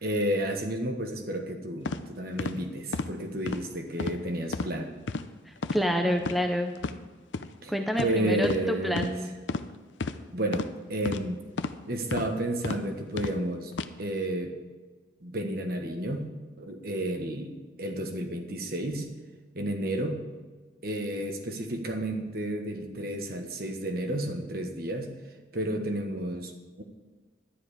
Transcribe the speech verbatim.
Eh, asimismo, pues espero que tú, tú también me invites, porque tú dijiste que tenías plan. Claro, claro. Cuéntame primero tu plan. Pues, bueno, em, estaba pensando en que podíamos eh, venir a Nariño el, el dos mil veintiséis, en enero, eh, específicamente del tres al seis de enero, son tres días, pero tenemos